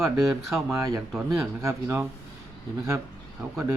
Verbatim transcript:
ก็เดินเข้ามาอย่างต่อเนื่องนะครับพี่น้องเห็นไหมครับเขาก็เดิน